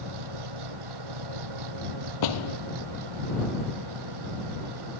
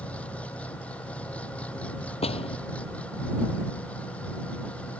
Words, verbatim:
(no speech)